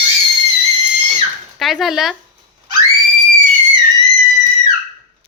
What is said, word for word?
काय झालं?